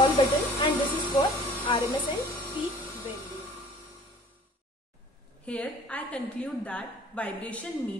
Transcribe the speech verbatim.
all button, and this is for R M S and peak value. Here I conclude that vibration meter